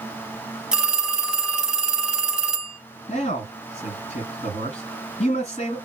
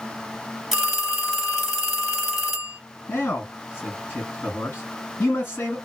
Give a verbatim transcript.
Now, said the horse, you must say